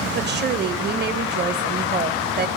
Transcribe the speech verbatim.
But surely we may rejoice in the hope that